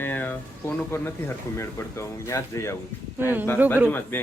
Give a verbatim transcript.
phone ઉપર નથી હરખું મેળ પડતો, હું ત્યાં જ જઈ આવું બાજુમાં જ બેંક